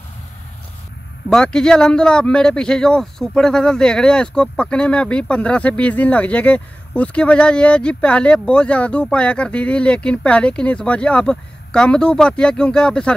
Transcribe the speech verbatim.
बाकी जी अल्हम्दुलिल्लाह आप मेरे पीछे जो सुपर फसल देख रहे हैं इसको पकने में अभी पंद्रह से बीस दिन लग जाएंगे। उसकी वजह यह है जी पहले बहुत ज़्यादा धूप आया करती थी, लेकिन पहले की निस्बत जी अब कम धूप आती है, क्योंकि अब